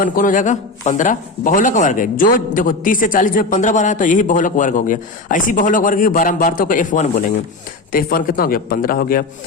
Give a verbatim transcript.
कौन हो जाएगा पंद्रह बहुलक वर्ग है। जो देखो तीस से चालीस में पंद्रह बार आया तो यही बहुलक वर्ग हो गया। ऐसी बहुलक वर्ग की बारम्बार तो एफ वन बोलेंगे, तो एफ वन कितना हो गया पंद्रह हो गया।